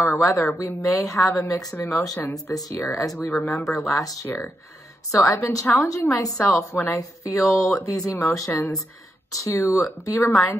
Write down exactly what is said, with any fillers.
warmer weather, we may have a mix of emotions this year as we remember last year. So I've been challenging myself when I feel these emotions to be reminded